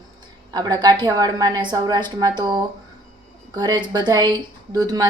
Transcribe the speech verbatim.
આપણા કાઠિયાવાડમાં ને સૌરાષ્ટ્રમાં તો ઘરે જ બધાય દૂધમાં